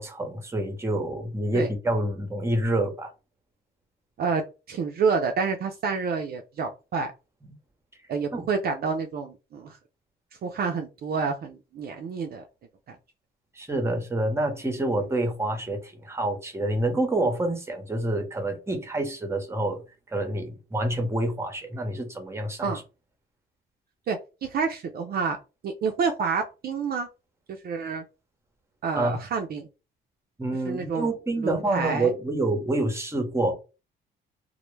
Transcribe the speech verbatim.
层，所以就也比较容易热吧。呃，挺热的，但是它散热也比较快，呃，也不会感到那种嗯出汗很多啊、很黏腻的那种感觉。是的，是的。那其实我对滑雪挺好奇的，你能够跟我分享，就是可能一开始的时候，可能你完全不会滑雪，那你是怎么样上手？嗯，对，一开始的话，你你会滑冰吗？就是呃啊，旱冰，就是那嗯，溜种轮冰的话呢，我排。我有我有试过。